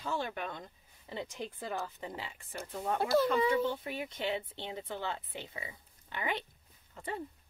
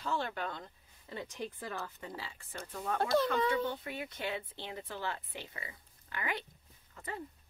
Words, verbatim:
collarbone and it takes it off the neck. So it's a lot okay, more comfortable Mommy. for your kids, and it's a lot safer. All right, all done.